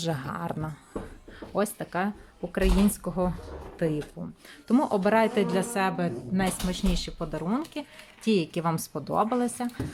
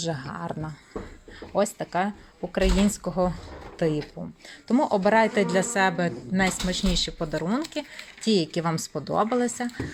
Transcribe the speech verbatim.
Дуже гарна. Ось така українського типу. Тому обирайте для себе найсмачніші подарунки, ті, які вам сподобалися.